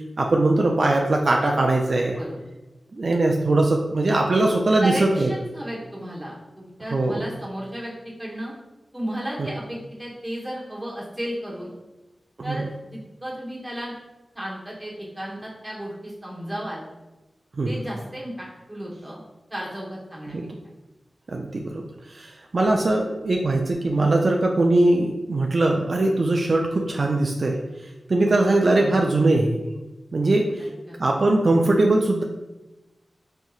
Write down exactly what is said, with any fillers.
आपण म्हणतो ना पायातला काटा काढायचा आहे. बरोबर. नाही, नाही थोडंसं म्हणजे आपल्याला स्वतःला दिसत नाही. करेक्शन्स हवेत तुम्हाला. तुमच्या तुम्हाला हो. समोरच्या व्यक्तीकडनं तुम्हाला जे हं. अपेक्षित आहे ते जर हवं असेल करून, तर हं. जितकं तुम्ही त्याला शांततेत, एकांतात त्या गोष्टी समजावाल, ते हं. जास्त इम्पॅक्टफुल होतं चारचौघात होतो. सांगण्यापेक्षा. अगदी बरोबर. मला असं एक व्हायचं, की मला जर का कोणी म्हटलं, "अरे, तुझं शर्ट खूप छान दिसतंय." तर मी त्याला सांगितलं, "अरे, फार जुनं आहे हे." म्हणजे अच्छा. आपण कम्फर्टेबल सुद्धा